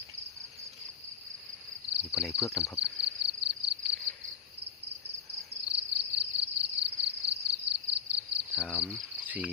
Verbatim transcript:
มีปลาไหลเพือกนำครับสามสี่